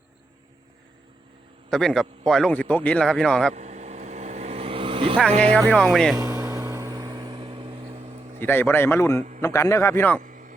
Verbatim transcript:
ตะเวนกับปล่อยลงสิตกดินแล้วครับพี่น้องครับทิศทางไงครับพี่น้องวันนี้สีได้บ่ได้มาลุ้นน้ำกันเด้อครับพี่น้อง